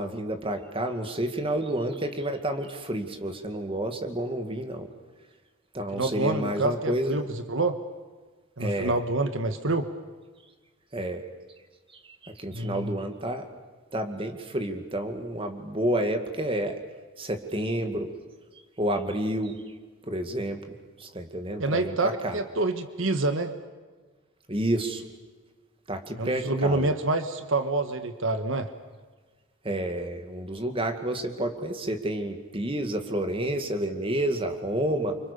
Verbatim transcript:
a vinda para cá, não sei, final do ano, que aqui vai estar muito frio. Se você não gosta, é bom não vir, não. Então, final seria do ano, mais no caso, uma coisa... é frio que você falou? É no é... final do ano que é mais frio? É. Aqui no final hum. do ano tá, tá bem frio. Então, uma boa época é setembro ou abril, por exemplo. Você está entendendo? É na Itália que tem a Torre de Pisa, né? Isso. Tá aqui é perto. Um dos monumentos mais famosos aí da Itália, não é? É um dos lugares que você pode conhecer. Tem Pisa, Florença, Veneza, Roma.